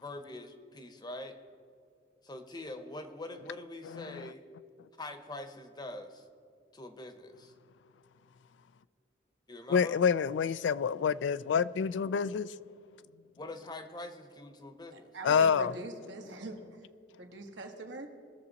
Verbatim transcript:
verbiage piece, right? So Tia, what what what do we say high prices does to a business? You remember? Wait, wait a minute. When you said what what does what do to a business? What does high prices do to a business? Oh, reduce business, reduce customer.